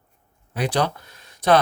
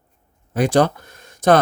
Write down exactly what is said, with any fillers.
알겠죠? 자,